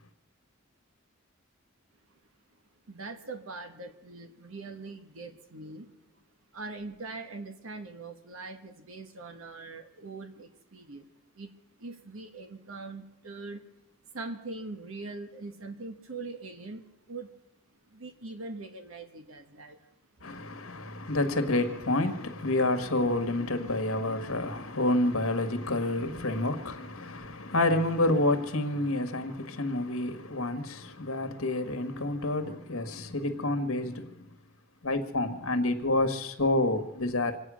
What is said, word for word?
That's the part that l- really gets me. Our entire understanding of life is based on our own experience. It, if we encountered something real, uh, something truly alien, would we even recognize it as life? That's a great point. We are so limited by our uh, own biological framework. I remember watching a science fiction movie once where they encountered a silicon based life form and it was so bizarre.